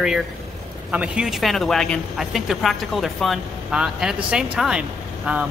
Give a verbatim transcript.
I'm a huge fan of the wagon. I think they're practical, they're fun, uh, and at the same time, um,